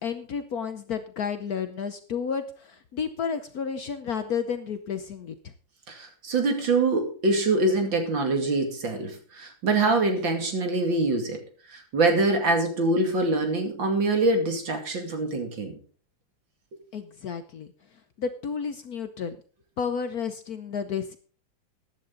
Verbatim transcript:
entry points that guide learners towards deeper exploration rather than replacing it. So the true issue isn't technology itself, but how intentionally we use it, whether as a tool for learning or merely a distraction from thinking. Exactly. The tool is neutral. Power rests in the res-